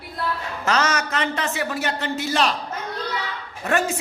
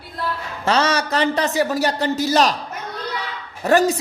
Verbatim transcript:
हाँ कांटा से बन गया कंटीला, रंग